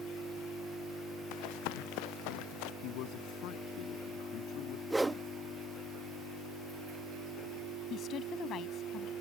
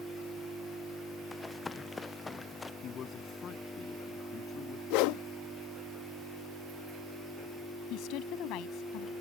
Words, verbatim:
He was affrighted at the creature with. He stood for the rights of